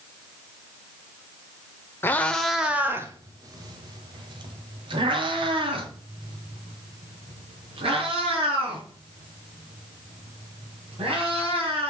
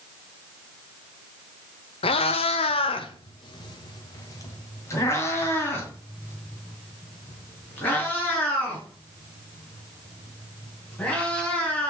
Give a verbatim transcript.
Ah!